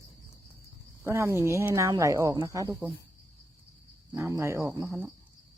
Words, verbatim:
ก็ทำอย่างนี้ให้น้ำไหลออกนะคะทุกคนน้ำไหลออกนะคะเนาะ